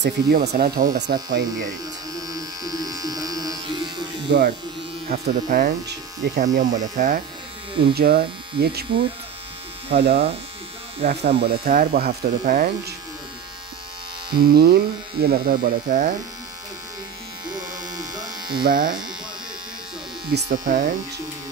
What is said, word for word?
سفیدی رو مثلا تا اون قسمت پایین بیارید. گارد هفتاد و پنج، یکم میام بالاتر، اینجا یک بود، حالا رفتم بالاتر با هفتاد و پنج، نیم یه مقدار بالاتر و بیست و پنج